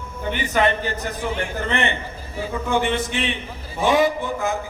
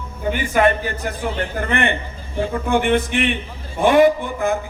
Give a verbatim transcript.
कबीर साहिब के छह सौ बहत्तरवें प्रकटो दिवस की बहुत बहुत हार्दिक